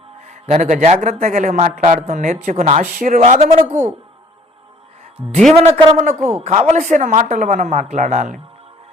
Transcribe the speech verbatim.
కనుక జాగ్రత్త కలిగి మాట్లాడుతూ నేర్చుకున్న ఆశీర్వాదమునకు, దీవెనకరమునకు కావలసిన మాటలు మనం మాట్లాడాలి.